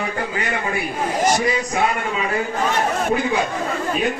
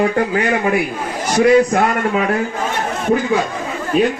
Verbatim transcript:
மேலமடை சுரேஷ் ஆனந்த் மாடு புரிஞ்சுக்கோ.